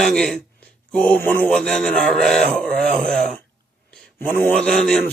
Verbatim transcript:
ਕੋ ਮਨੁਵਾਦਿਆਂ ਦੇ ਨਾਲ ਰਹਿ ਰਹਿ ਹੋਇਆ ਮਨੁਵਾਦਿਆਂ ਦੇ